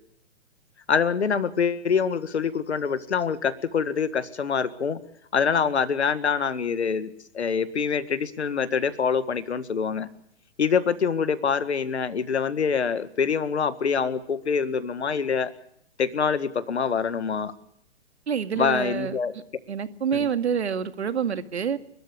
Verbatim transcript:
அத வந்து நம்ம பெரியவங்களுக்கு சொல்லிக் குடுக்குறோன்ற பட்சத்துல அவங்களுக்கு கத்துக்கொள்றதுக்கு கஷ்டமா இருக்கும். அதனால அவங்க அது வேண்டாம் நாங்க இது அ எப்பயுமே ட்ரெடிஷனல் மெத்தடே ஃபாலோ பண்ணிக்கிறோம்னு சொல்லுவாங்க. இத பத்தி உங்களுடைய பார்வை என்ன? இதுல வந்து பெரியவங்களும் அப்படியே அவங்க போக்குலயே இருந்துரணுமா? இல்ல டெக்னாலஜி பக்கமா வரணுமா? இல்ல இதுல வ இந்த எனக்குமே ம். வந்து ஒரு குழப்பம் இருக்கு.